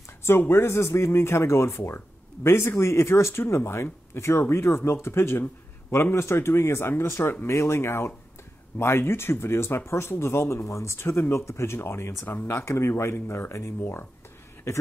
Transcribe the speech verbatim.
So where does this leave me kind of going forward? Basically, if you're a student of mine, if you're a reader of Milk the Pigeon, what I'm going to start doing is I'm going to start mailing out my YouTube videos, my personal development ones, to the Milk the Pigeon audience, and I'm not going to be writing there anymore.